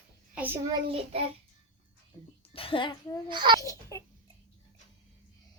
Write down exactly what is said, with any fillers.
अशी म्हणली तर